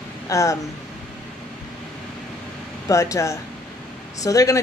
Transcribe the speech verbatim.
Um, but, uh, so they're going to